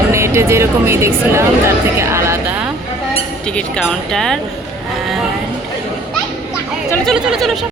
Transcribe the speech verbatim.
নেটে যেরকমই দেখছিলাম তার থেকে আলাদা টিকিট কাউন্টার। চলো চলো চলো চলো